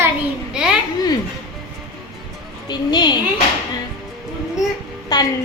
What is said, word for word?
പിന്നെ